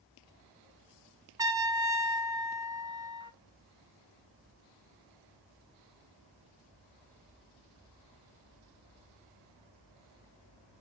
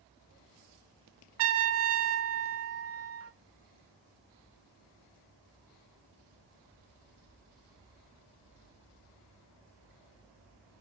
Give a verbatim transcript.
(no speech)